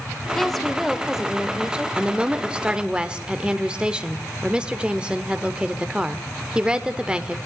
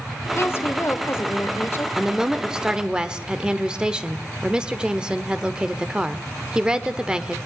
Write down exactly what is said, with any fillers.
On the moment of starting west at Andrews Station, where Mister Jameson had located the car, he read that the bank had